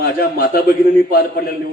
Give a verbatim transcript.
माझ्या माता भगिनींनी पार पडलेल्या